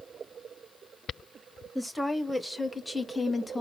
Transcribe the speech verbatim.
The story which Tokichi came and told